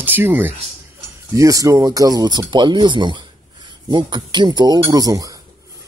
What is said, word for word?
активный, если он оказывается полезным, ну, каким-то образом